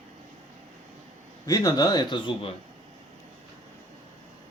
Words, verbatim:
Видно, да, это зубы?